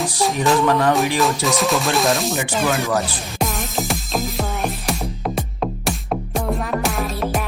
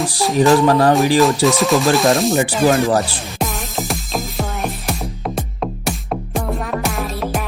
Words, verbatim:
ఈరోజు మన వీడియో వచ్చేసి కొబ్బరి కారం. Let's go and watch.